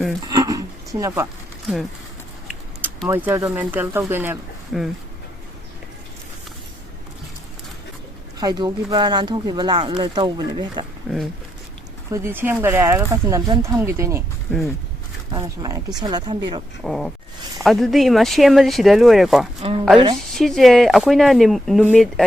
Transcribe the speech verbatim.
Sino pa? Moisture do mental tau dene. Haidogi ba nan thoki ba lang le tau bane be ta. Khoi di chem ga ra ka sin nam san tham gi doini. Ana sumai ki chala tham bi ro. Oh. Adu di ma shem ma ji sida loi re ko. Adu si je akoina numit